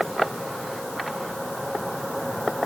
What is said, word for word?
(no speech)